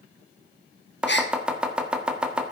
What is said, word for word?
(no speech)